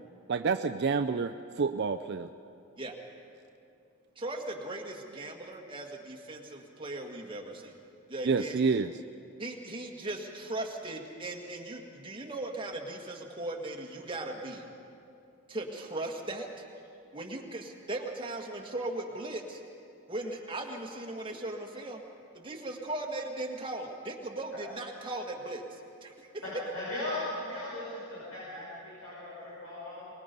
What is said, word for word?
Like, that's a gambler football player. Yeah. Troy's the greatest gambler as a defensive player we've ever seen. Yeah, yes, he is. He is. He he just trusted, and, and you do you know what kind of defensive coordinator you gotta be to trust that? When you, because there were times when Troy would blitz, when I've even seen him when they showed him the film, the defense coordinator didn't call it. Dick LeBeau did not call that blitz.